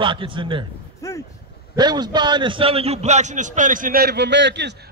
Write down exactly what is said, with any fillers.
rockets in there. They was buying and selling you blacks and Hispanics and Native Americans